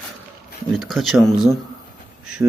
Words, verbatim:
Evet, kaçağımızın şu